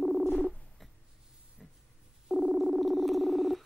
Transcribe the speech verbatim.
(no speech)